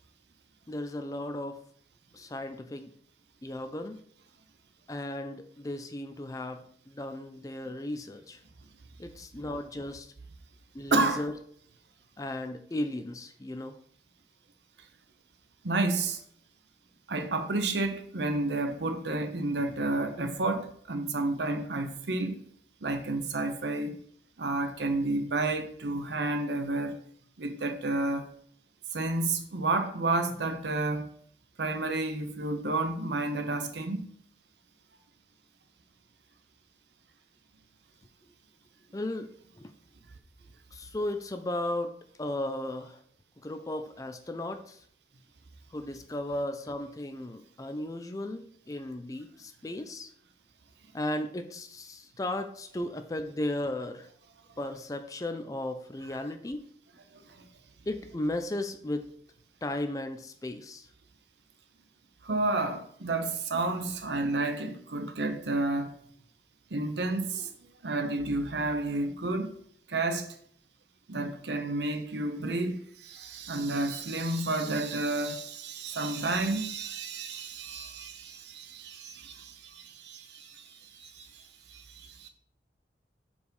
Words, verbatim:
There's a lot of scientific jargon, and they seem to have done their research. It's not just lizard and aliens, you know. Nice. I appreciate when they put uh, in that uh, effort, and sometimes I feel like in sci-fi uh, can be by to hand over with that uh, sense. What was that uh, primary? If you don't mind that asking. Well, so it's about a group of astronauts who discover something unusual in deep space, and it starts to affect their perception of reality. It messes with time and space. Huh, that sounds. I like it. Could get the intense. Uh, did you have a good cast that can make you breathe and a film for that uh, sometime?